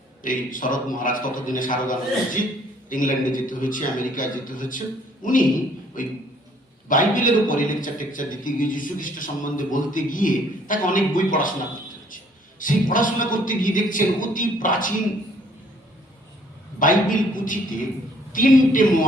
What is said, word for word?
এই শরৎ মহারাজ ততদিনে শারদানন্দ জিত ইংল্যান্ডে যেতে হয়েছে, আমেরিকায় যেতে হচ্ছে। উনি ওই বাইবেলের উপরে লেকচার টেকচার দিতে গিয়ে যীশু খ্রিস্ট সম্বন্ধে বলতে গিয়ে তাকে অনেক বই পড়াশোনা করতে হয়েছে। সেই পড়াশোনা করতে গিয়ে দেখছেন অতি প্রাচীন বাইবেল পুঁথিতে তিনটে